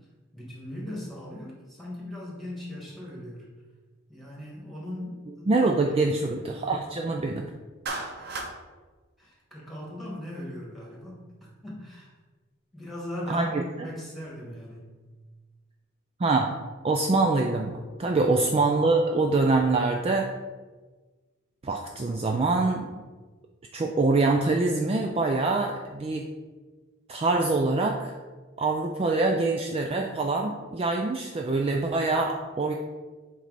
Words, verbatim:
Bütünlüğü de sağlıyor. Sanki biraz genç yaşta ölüyor. Yani onun Ver o da genç öldü. Ah canım benim. kırk altıda mı ne ölüyor galiba. Biraz daha devam Hangisi? etmek isterdim yani. Ha, Osmanlı'yla mı? Tabii Osmanlı o dönemlerde baktığın zaman çok oryantalizmi bayağı bir tarz olarak Avrupa'ya, gençlere falan yaymıştı. Öyle bayağı or